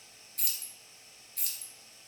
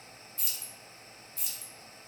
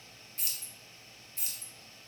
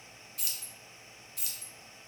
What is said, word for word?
(no speech)